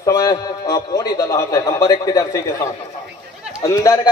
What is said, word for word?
समय पौड़ी दलाल है नंबर एक के जर्सी के साथ अंदर